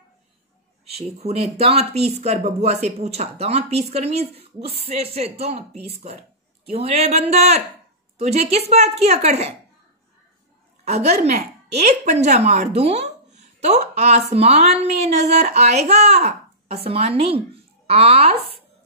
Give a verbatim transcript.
शेखू ने दांत पीसकर बबुआ से पूछा। दांत पीसकर मीन्स गुस्से से दांत पीसकर। क्यों रे बंदर, तुझे किस बात की अकड़ है? अगर मैं एक पंजा मार दूं तो आसमान में नजर आएगा। आसमान नहीं, आस